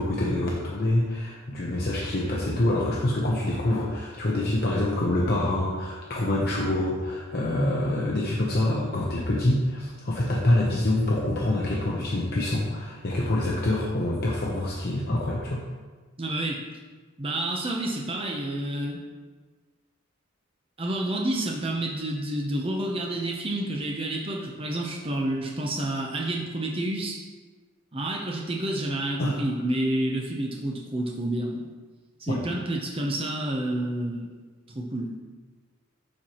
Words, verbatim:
où tu es retourné, du message qui est passé et tout. Alors que je pense que quand tu découvres, tu vois, des films par exemple comme Le Parrain, Truman Show, euh, des films comme ça, quand t'es petit, en fait t'as pas la vision pour comprendre à quel point le film est puissant et à quel point les acteurs ont une performance qui est incroyable, tu vois. Ah bah oui, bah ça oui c'est pareil. Euh... Avoir grandi, ça me permet de, de, de re-regarder des films que j'avais vus à l'époque. Par exemple, je, parle, je pense à Alien Prometheus. Ah, quand j'étais gosse, j'avais rien compris, mais le film est trop, trop, trop bien. C'est ouais. Plein de petits comme ça, euh, trop cool.